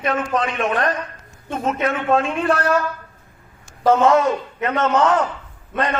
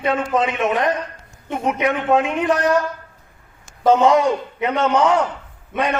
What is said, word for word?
ਬੂਟਿਆਂ ਨੂੰ ਪਾਣੀ ਲਾਉਣਾ, ਤੂੰ ਬੂਟਿਆਂ ਨੂੰ ਪਾਣੀ ਨਹੀਂ ਲਾਇਆ। ਤਾਂ ਮਾਂ ਕਹਿੰਦਾ ਮਾਂ ਮੈਂ